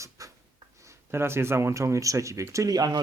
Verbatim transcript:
Teraz jest załączony trzeci bieg, czyli